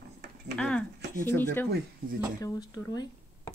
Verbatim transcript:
A, și niște, niște usturoi.